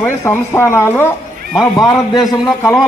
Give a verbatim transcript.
సంస్థానాలు మన భారతదేశంలో కలవ